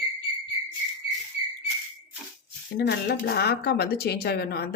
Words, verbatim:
இன்னும் நல்லா பிளாக்காக வந்து சேஞ்ச் ஆகி வரணும். அந்த